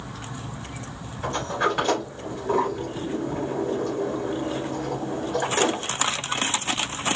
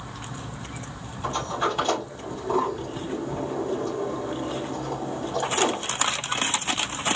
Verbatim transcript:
(no speech)